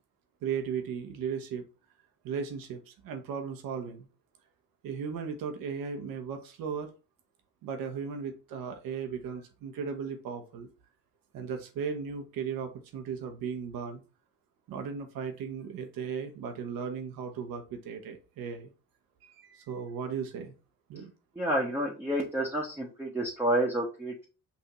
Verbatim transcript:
creativity, leadership, relationships, and problem solving. A human without A I may work slower, but a human with uh, A I becomes incredibly powerful, and that's where new career opportunities are being born, not in fighting with A I, but in learning how to work with A I. So, what do you say? Yeah, you know, A I does not simply destroys or create